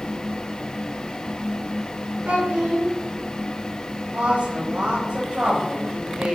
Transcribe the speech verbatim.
Causing lots of trouble.